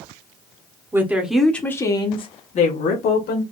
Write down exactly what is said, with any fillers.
With their huge machines, they rip open